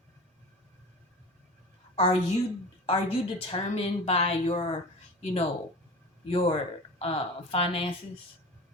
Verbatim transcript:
Are you are you determined by your, you know, your uh, finances?